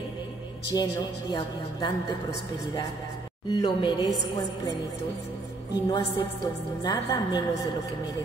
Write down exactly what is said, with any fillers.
lleno de abundante prosperidad. Lo merezco en plenitud y no acepto nada menos de lo que merezco.